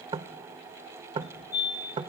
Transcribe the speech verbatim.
(no speech)